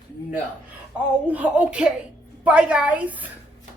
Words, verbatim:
No. Oh, okay. Bye, guys.